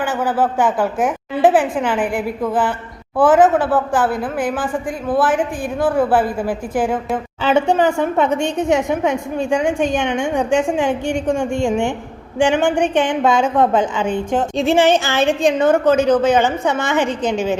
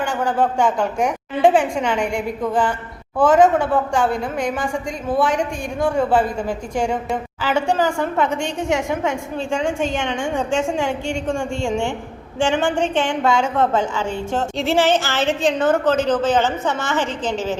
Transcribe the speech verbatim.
ഗുണഭോക്താക്കൾക്ക് രണ്ട് പെൻഷനാണ് ലഭിക്കുക. ഓരോ ഗുണഭോക്താവിനും മെയ് മാസത്തിൽ മൂവായിരത്തി ഇരുന്നൂറ് രൂപ വീതം എത്തിച്ചേരും. അടുത്ത മാസം പകുതിക്ക് ശേഷം പെൻഷൻ വിതരണം ചെയ്യാനാണ് നിർദ്ദേശം നൽകിയിരിക്കുന്നത് എന്ന് ധനമന്ത്രി കെ എൻ ബാലഗോപാൽ അറിയിച്ചു. ഇതിനായി ആയിരത്തി എണ്ണൂറ് കോടി രൂപയോളം സമാഹരിക്കേണ്ടി വരും.